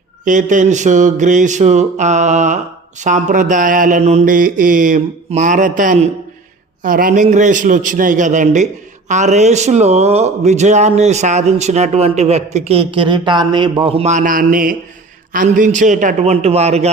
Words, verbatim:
Athens, Greece సాంప్రదాయాల నుండి ఈ మారథాన్ రన్నింగ్ రేసులు వచ్చినాయి కదండి. ఆ రేసులో విజయాన్ని సాధించినటువంటి వ్యక్తికి కిరీటాన్ని, బహుమానాన్ని అందించేటటువంటి వారుగా